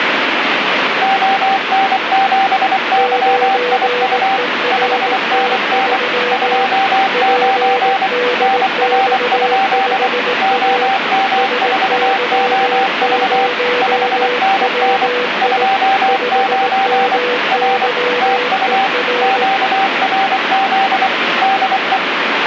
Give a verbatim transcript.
(no speech)